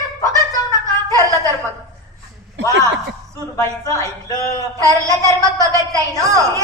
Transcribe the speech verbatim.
बघत जाऊ नका. ठरलं तर मग. वा, सुनबाईचं ऐकलं. ठरलं तर मग बघत जाईन.